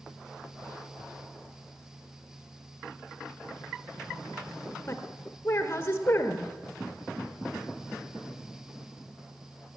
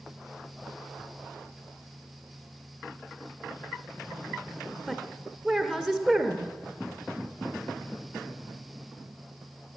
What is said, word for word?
But warehouses burn.